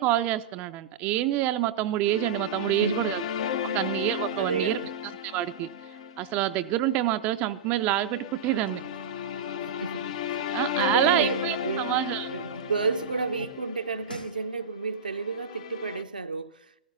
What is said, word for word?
Call చేస్తున్నాడంట. ఏం జేయాలి మా తమ్ముడు ఏజ్ అండి. మా తమ్ముడు ఏజ్ గూడా గాదు. ఒక అన్ ఇయర్ ఒక వన్ ఇయర్ పెద్దంతే వాడికి. అసల దగ్గరుంటే మాత్రం చెంప మీద లాగిపెట్టి కొట్టేదాన్ని. ఆ! అలా అయిపోయింది సమాజం. గర్ల్స్ కూడా వీక్ ఉంటే గనక నిజంగా ఇప్పుడు మీరు తెలివిగా తిట్టి పడేసారు.